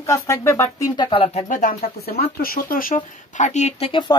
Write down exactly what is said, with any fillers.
কাজ থাকবে, বাট তিনটা কালার থাকবে। দাম থাকতেছে মাত্র সতেরোশো থার্টি এইট থেকে